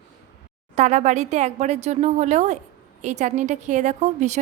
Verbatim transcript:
তারা বাড়িতে একবারের জন্য হলেও এই চাটনিটা খেয়ে দেখো, ভীষণ